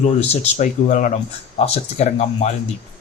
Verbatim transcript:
రోజు సెట్స్పైకి వెళ్లడం ఆసక్తికరంగా మారింది.